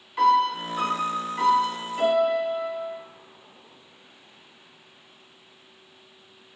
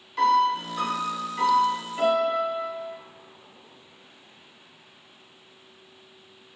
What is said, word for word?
(no speech)